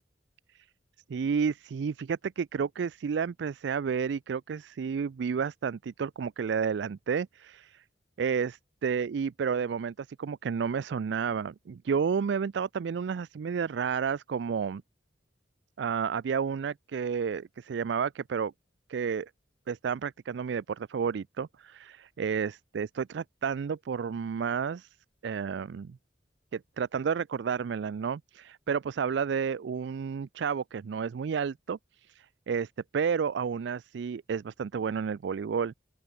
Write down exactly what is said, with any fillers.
Sí, sí, fíjate que creo que sí la empecé a ver y creo que sí vi bastantito, como que le adelanté, este, y pero de momento así como que no me sonaba. Yo me he aventado también unas así medias raras, como ah, había una que, que se llamaba que, pero que estaban practicando mi deporte favorito. Este, estoy tratando por más, em, que tratando de recordármela, ¿no? Pero pues habla de un chavo que no es muy alto, este, pero aún así es bastante bueno en el voleibol.